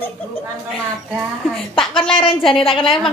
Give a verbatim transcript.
Tak kon leren jane, tak kon leren